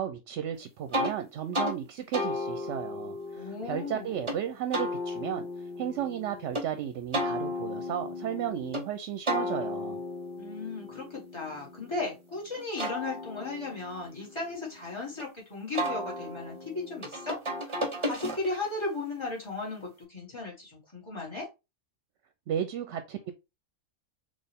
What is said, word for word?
위치를 짚어보면 점점 익숙해질 수 있어요. 별자리 앱을 하늘에 비추면 행성이나 별자리 이름이 바로 보여서 설명이 훨씬 쉬워져요. 음, 그렇겠다. 근데 꾸준히 이런 활동을 하려면 일상에서 자연스럽게 동기부여가 될 만한 팁이 좀 있어? 가족끼리 하늘을 보는 날을 정하는 것도 괜찮을지 좀 궁금하네? 매주 같은